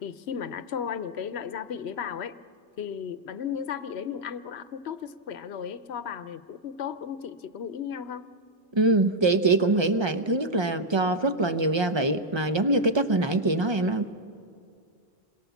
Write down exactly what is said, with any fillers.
Thì khi mà đã cho những cái loại gia vị đấy vào ấy thì bản thân những gia vị đấy mình ăn cũng đã không tốt cho sức khỏe rồi ấy, cho vào thì cũng không tốt đúng không chị? Chị có nghĩ như nhau không? Ừ, chị chị cũng nghĩ vậy. Thứ nhất là cho rất là nhiều gia vị, mà giống như cái chất hồi nãy chị nói em đó,